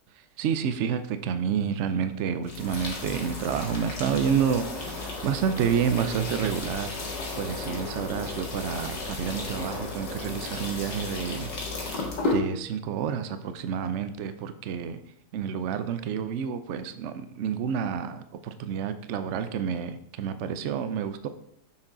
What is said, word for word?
Sí, sí, fíjate que a mí realmente últimamente mi trabajo me ha estado yendo bastante bien, bastante regular. Pues si bien sabrás, yo para, para ir a mi trabajo tengo que realizar un viaje de, de cinco horas aproximadamente porque en el lugar en el que yo vivo, pues no, ninguna oportunidad laboral que me, que me apareció me gustó.